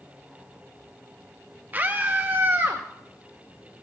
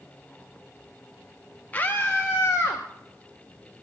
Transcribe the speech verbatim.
(no speech)